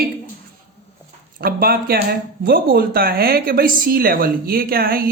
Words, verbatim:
अब बात क्या है, वो बोलता है कि भाई सी लेवल, ये क्या है,